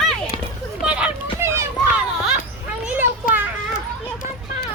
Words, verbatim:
ไปทางนู้นไม่เร็วกว่าเหรอทางนี้เร็วกว่าเร็วกว่า